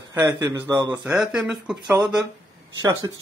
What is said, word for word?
Həyətimiz, daha doğrusu həyətimiz Kupçalıdır. Şəxsi